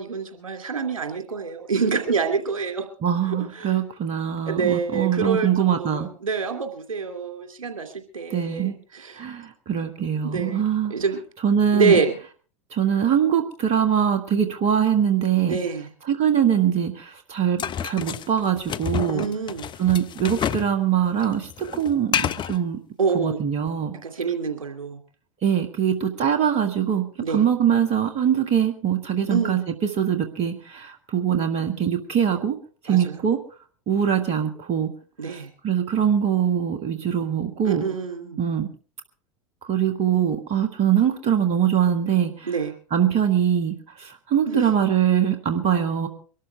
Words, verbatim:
이거는 정말 사람이 아닐 거예요. 인간이 아닐 거예요. 아 그렇구나. 어 네. 어 너무 그럴 궁금하다. 정도로 네 한번 보세요, 시간 나실 네. 때. 그럴게요. 네. 아 이제 저는 네. 저는 한국 드라마 되게 좋아했는데 네. 최근에는 인제 잘 잘 못 봐 가지고 음. 저는 외국 드라마랑 시트콤 좀 어. 보거든요. 약간 재밌는 걸로. 예. 그게 또 짧아 가지고 그냥 밥 네. 먹으면서 한두 개 뭐 자기 전까지 음. 에피소드 몇 개 보고 나면 이렇게 유쾌하고 맞아요. 재밌고 우울하지 않고 네. 그래서 그런 거 위주로 보고 음음음. 음 그리고 아 저는 한국 드라마 너무 좋아하는데 네. 남편이 한국 드라마를 안 봐요.